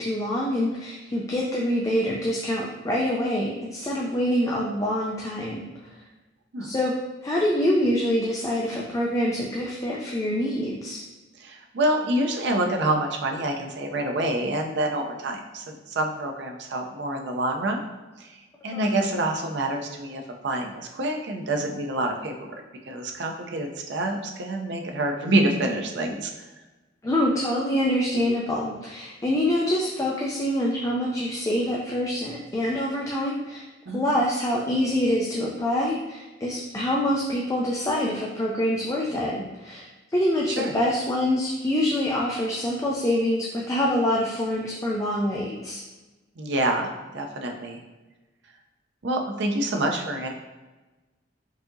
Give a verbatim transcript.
too long and you get the rebate or discount right away instead of waiting a long time. Huh. So, how do you usually decide if a program's a good fit for your needs? Well, usually I look at how much money I can save right away and then over time, since some programs help more in the long run. And I guess it also matters to me if applying is quick and doesn't need a lot of paperwork because complicated steps can make it hard for me to finish things. Oh, totally understandable. And you know, just focusing on how much you save at first and, and over time, Mhm. plus how easy it is to apply, is how most people decide if a program's worth it. Pretty much the Sure. best ones usually offer simple savings without a lot of forms or long waits. Yeah, definitely. Well, thank you so much for